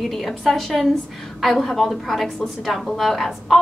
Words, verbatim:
beauty obsessions. I will have all the products listed down below as always.